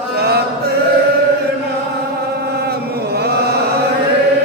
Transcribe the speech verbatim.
ਸਤਿ